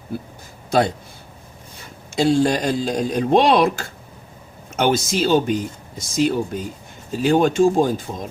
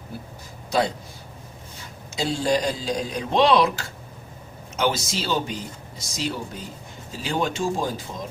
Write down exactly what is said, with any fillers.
طيب الورك او السي او بي السي او بي اللي هو اثنين فاصلة أربعة